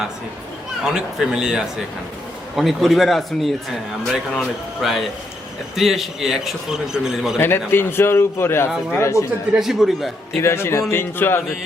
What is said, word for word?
আছে, অনেক ফ্যামিলি আছে এখানে, অনেক পরিবারে আশ্রয় নিয়েছে। হ্যাঁ, আমরা এখানে অনেক প্রায় তিরাশি কি একশো ফ্যামিলির মতো, তিনশোর উপরে আছে। তিরাশি পরিবার, তিরাশি না তিনশো আছে।